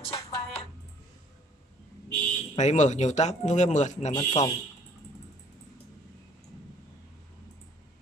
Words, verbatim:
Máy mở nhiều tab, nút F mười làm văn phòng.